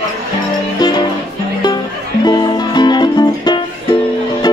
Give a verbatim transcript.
(no speech)